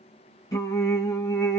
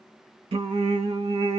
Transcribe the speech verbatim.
(no speech)